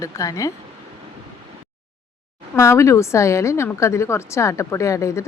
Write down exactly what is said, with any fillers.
എടുക്കാൻ. മാവ് ലൂസായാൽ നമുക്കതിൽ കുറച്ച് ആട്ടപ്പൊടി ആഡ് ചെയ്തിട്ട്